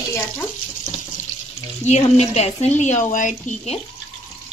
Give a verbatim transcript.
लिया था। ये हमने बेसन लिया हुआ है, ठीक है।